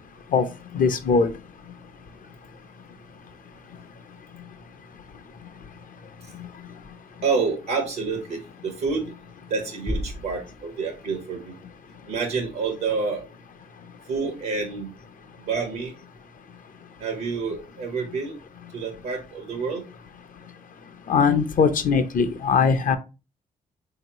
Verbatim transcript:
of this world. Oh, absolutely. The food, that's a huge part of the appeal for me. Imagine all the pho and bami. Have you ever been to that part of the world? Unfortunately, I have